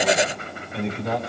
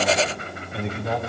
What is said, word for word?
And if you don't